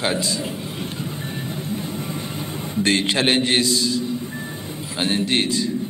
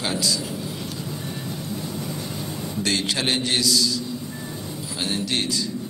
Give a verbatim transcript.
at the challenges and indeed